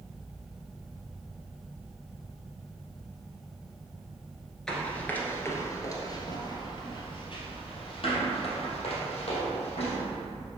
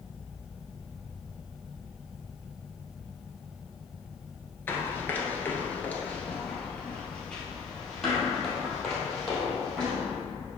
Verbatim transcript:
(no speech)